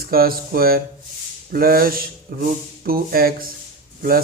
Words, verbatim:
का square plus root two x